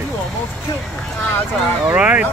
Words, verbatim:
You almost killed me. Ah, it's all right. All right.